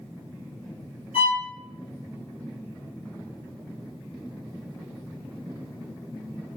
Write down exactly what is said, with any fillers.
(no speech)